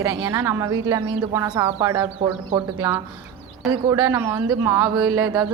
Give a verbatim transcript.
ஏன்னா நம்ம வீட்டில் மீந்து போனால் சாப்பாடை போட்டு போட்டுக்கலாம். அது கூட நம்ம வந்து மாவு இல்லை ஏதாவது